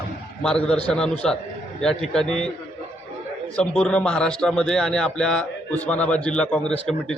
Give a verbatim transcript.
मार्गदर्शनानुसार या ठिकाणी संपूर्ण महाराष्ट्रामध्ये आणि आपल्या उस्मानाबाद जिल्हा काँग्रेस कमिटी